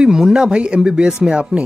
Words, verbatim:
मुन्ना भाई एमबीबीएस में आपने